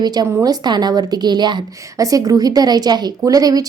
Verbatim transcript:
देवीच्या मूळ स्थानावरती गेले आहात असे गृहीत धरायचे आहे. कुलदेवीची